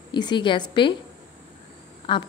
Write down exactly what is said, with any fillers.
इसी गैस पे आप